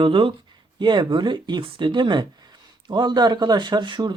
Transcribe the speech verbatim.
Y bölü x'ti değil mi? O halde arkadaşlar şurada